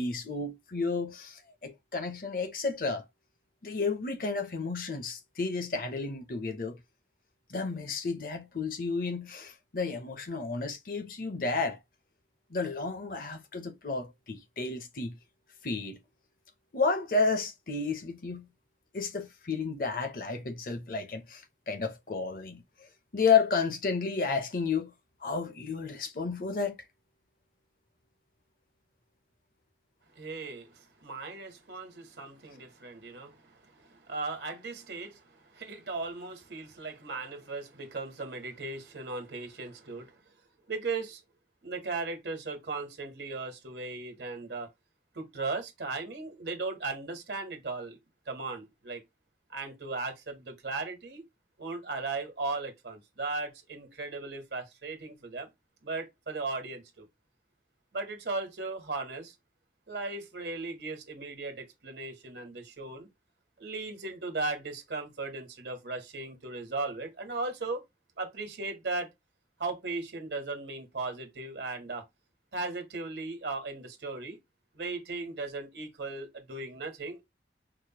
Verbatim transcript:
peace, hope, fear, a connection, et cetera. The every kind of emotions they just handling together. The mystery that pulls you in, the emotional honest keeps you there. The long after the plot details the fade, what just stays with you is the feeling that life itself like an kind of calling. They are constantly asking you how you will respond for that. Hey, my response is something different, you know. Uh, at this stage, it almost feels like Manifest becomes a meditation on patience, dude. Because the characters are constantly asked to wait and uh, to trust timing, they don't understand it all. Come on, like, and to accept the clarity won't arrive all at once. That's incredibly frustrating for them, but for the audience too, but it's also honest. Life rarely gives immediate explanation, and the show leans into that discomfort instead of rushing to resolve it. And also appreciate that how patient doesn't mean positive and uh, positively uh, in the story. Waiting doesn't equal doing nothing.